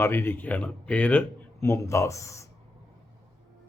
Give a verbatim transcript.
മാറിയിരിക്കുകയാണ്. പേര് മുംതാസ്.